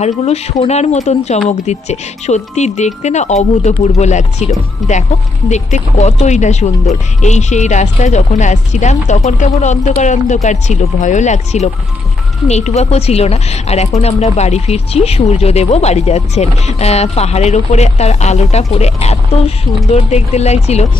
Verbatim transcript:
পাহাড়গুলো সোনার মতন চমক দিচ্ছে, সত্যি দেখতে না অভূতপূর্ব লাগছিল। দেখো দেখতে কতই না সুন্দর। এই সেই রাস্তা, যখন আসছিলাম তখন কেমন অন্ধকার অন্ধকার ছিল, ভয়ও লাগছিল, নেটওয়ার্কও ছিল না। আর এখন আমরা বাড়ি ফিরছি, সূর্যদেবও বাড়ি যাচ্ছেন। পাহাড়ের ওপরে তার আলোটা পড়ে এত সুন্দর দেখতে লাগছিল।